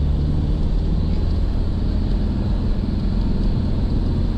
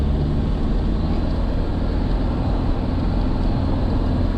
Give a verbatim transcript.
(no speech)